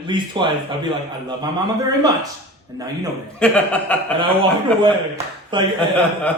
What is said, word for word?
at least twice, I'd be like, I love my mama very much. And now you know that. And I walked away. Like,